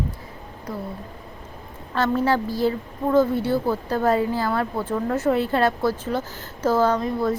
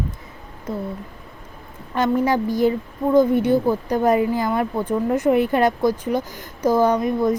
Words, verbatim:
তো আমি না বিয়ের পুরো ভিডিও করতে পারিনি, আমার প্রচণ্ড শরীর খারাপ করছিলো। তো আমি বলছি